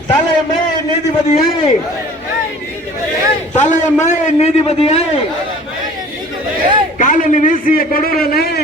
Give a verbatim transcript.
தலைமை நீதிபதியை தலைமை நீதிபதியை காலனி வீசிய கொடூரனை